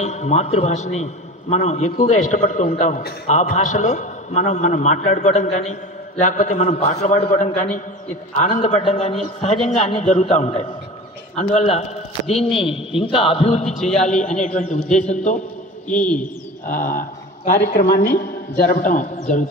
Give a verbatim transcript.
మాతృభాషని మనం ఎక్కువగా ఇష్టపడుతూ ఉంటాం. ఆ భాషలో మనం మనం మాట్లాడుకోవడం కానీ లేకపోతే మనం పాటలు పాడుకోవడం కానీ ఆనందపడడం కానీ సహజంగా అన్నీ జరుగుతూ ఉంటాయి. అందువల్ల దీన్ని ఇంకా అభివృద్ధి చేయాలి అనేటువంటి ఉద్దేశంతో ఈ కార్యక్రమాన్ని జరపడం జరుగుతుంది.